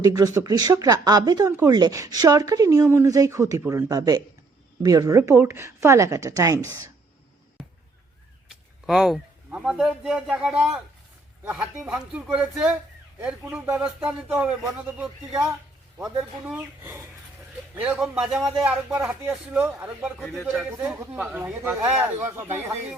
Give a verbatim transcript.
ক্ষতিগ্রস্ত কৃষকরা আবেদন করলে সরকারি নিয়ম অনুযায়ী ক্ষতিপূরণ পাবে। Bureau report, Falakata Times. আমাদের যে জায়গাটা হাতি ভাঙচুর করেছে এর কোনো ব্যবস্থা নিতে হবে। বনপত্রিকা ওদের কোনো এরকম মাঝে মাঝে আরেকবার হাতি আসছিল, আরেকবার ক্ষতি করে গেছে।